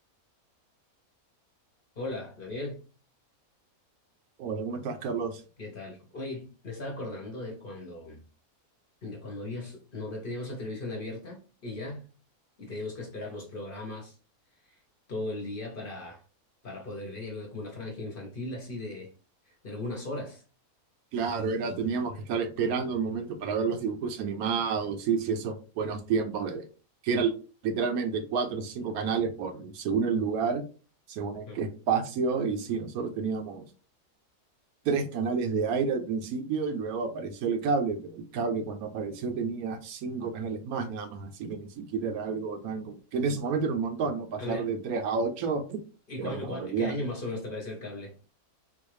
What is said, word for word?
Hola, Gabriel, Hola, ¿cómo estás, Carlos? ¿qué tal? Oye, me estaba acordando de cuando, de cuando habías, no teníamos la televisión abierta y ya, y teníamos que esperar los programas todo el día para, para poder ver, y había como una franja infantil así de, de algunas horas. Claro, era, teníamos que estar esperando el momento para ver los dibujos animados, sí, sí, esos buenos tiempos de, que eran literalmente cuatro o cinco canales por, según el lugar, según en qué espacio, y sí, nosotros teníamos tres canales de aire al principio y luego apareció el cable, pero el cable cuando apareció tenía cinco canales más nada más, así que ni siquiera era algo tan como, que en ese momento era un montón, ¿no? A Pasar de ver, tres a ocho ¿y era cuándo, como cuándo- qué año olvidar. más o menos te parece el cable?